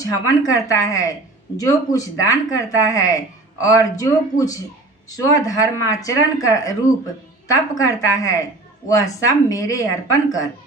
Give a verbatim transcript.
हवन करता है, जो कुछ दान करता है और जो कुछ स्वधर्माचरण रूप तप करता है, वह सब मेरे अर्पण कर।